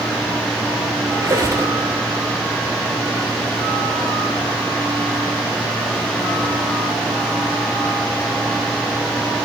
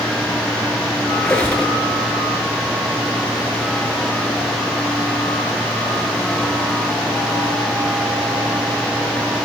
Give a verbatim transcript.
(no speech)